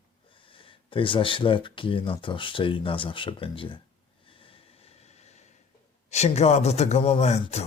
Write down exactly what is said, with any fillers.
tych zaślepki, no to Szczelina zawsze będzie sięgała do tego momentu.